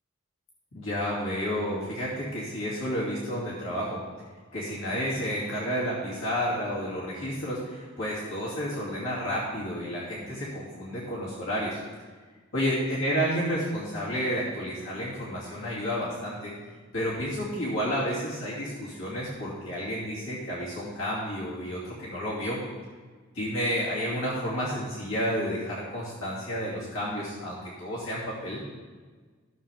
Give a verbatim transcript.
Ya veo, fíjate que si eso lo he visto donde trabajo, que si nadie se encarga de la pizarra o de los registros, pues todo se desordena rápido y la gente se confunde con los horarios. Oye, tener a alguien responsable de actualizar la información ayuda bastante, pero pienso que igual a veces hay discusiones porque alguien dice que avisó un cambio y otro que no lo vio. Dime, ¿hay alguna forma sencilla de dejar constancia de los cambios, aunque todo sea en papel?